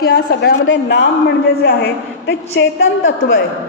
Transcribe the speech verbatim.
या सगळ्यामध्ये नाम म्हणजे जे आहे ते चेतन तत्व आहे.